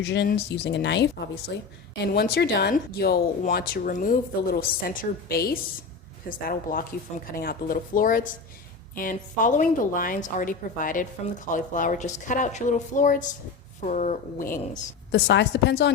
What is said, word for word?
using a knife, obviously. And once you're done, you'll want to remove the little center base because that'll block you from cutting out the little florets. And following the lines already provided from the cauliflower, just cut out your little florets for wings. The size depends on